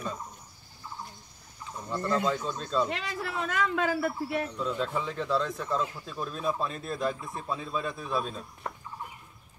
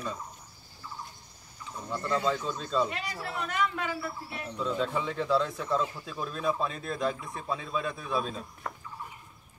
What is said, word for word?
মাথাটা বাই করবি কাল তোরা দেখার লেগে দাঁড়াইছে কারো ক্ষতি করবি না পানি দিয়ে দাগ দিছি পানির বাইরে তুই যাবি না